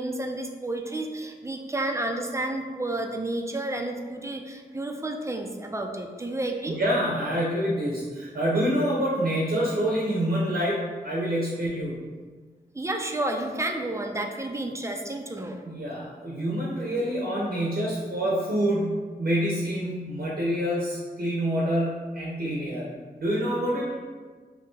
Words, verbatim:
and these poetries, we can understand uh, the nature and its beauty, beautiful things about it. Do you agree? Yeah, I agree with this. Uh, do you know about nature's role in human life? I will explain you. Yeah, sure, you can go on. That will be interesting to know. Yeah, human really on natures for food, medicine, materials, clean water, and clean air. Do you know about it?